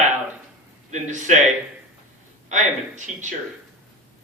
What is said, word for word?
than to say, I am a teacher